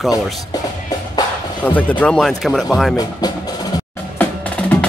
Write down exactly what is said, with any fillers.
colors. Sounds like the drum line's coming up behind me.